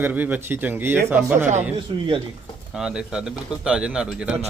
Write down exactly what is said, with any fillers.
ਅਗਰ ਵੀ ਵੱਛੀ ਚੰਗੀ ਆ ਸਾਂਭਣ ਵਾਲੀ ਸੂਈ ਆ ਜੀ। ਹਾਂ ਦੇਖ ਸਕਦੇ ਬਿਲਕੁਲ ਤਾਜ਼ੇ ਨਾੜੂ ਜਿਹੜਾ